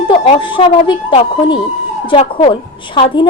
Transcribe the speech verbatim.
কিন্তু অস্বাভাবিক তখনই যখন স্বাধীনতা